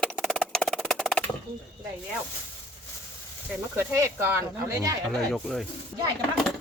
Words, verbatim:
ได้แล้วใส่มะเขือเทศก่อนเอาเลยย่ายเอาเลยยกเลยย่ายกำลัง